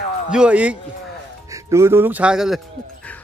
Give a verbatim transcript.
ยั่วอีกดูดูลูกชายกันเลย